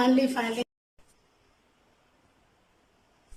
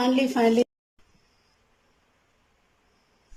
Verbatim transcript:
Finally, finally.